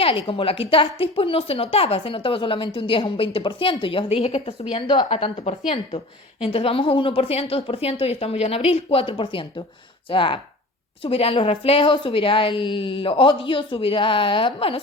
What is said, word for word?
y como la quitaste, pues no se notaba, se notaba solamente un diez o un veinte por ciento. Yo os dije que está subiendo a, a tanto por ciento. Entonces vamos a uno por ciento, dos por ciento y estamos ya en abril, cuatro por ciento. O sea, subirán los reflejos, subirá el odio, subirá, bueno,